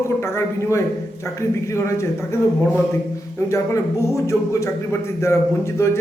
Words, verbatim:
টাকার বিনিময়ে চাকরি বিক্রি করা হয়েছে তা কিন্তু মর্মান্তিক এবং যার ফলে বহু যোগ্য চাকরি প্রার্থী দ্বারা বঞ্চিত হয়েছে।